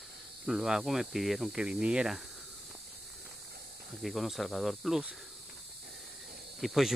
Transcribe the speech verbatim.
Luego me pidieron que viniera aquí con los Salvador Plus. Y pues yo